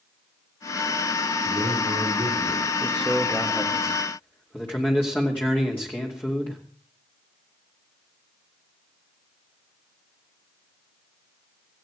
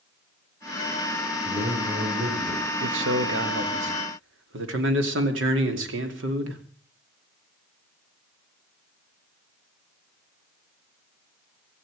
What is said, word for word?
Very, very good to you. It so does. With a tremendous summit journey and scant food,